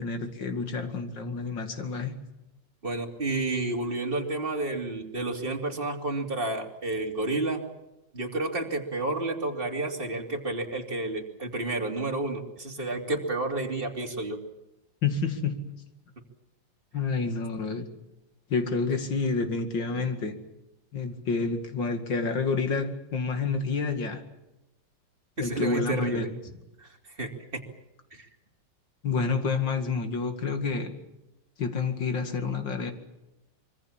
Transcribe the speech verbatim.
tener que luchar contra un animal salvaje. Bueno, y volviendo al tema del- de los cien personas contra el gorila, yo creo que al que peor le tocaría sería el que pele- el que el primero, el número uno. Ese sería el que peor le iría, pienso yo. Ay, no, bro. Yo creo que sí, definitivamente. El que, el que, con el que agarre gorila con más energía, ya. El Ese que le va a ir vuela más terrible. lejos. Bueno, pues Máximo, yo creo que yo tengo que ir a hacer una tarea.